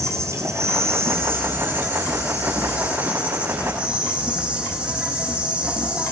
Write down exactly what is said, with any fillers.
(no speech)